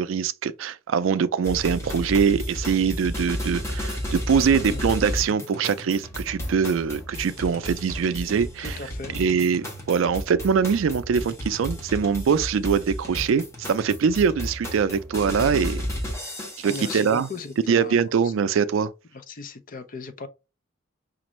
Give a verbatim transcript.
risque avant de commencer un projet, essayer de, de, de, de poser des plans d'action pour chaque risque que tu peux, que tu peux en fait visualiser. Et voilà, en fait, mon ami, j'ai mon téléphone qui sonne, c'est mon boss, je dois décrocher. Ça m'a fait plaisir de discuter avec toi là et je vais quitter là. Je te dis à bientôt, merci à toi. Merci, c'était un plaisir.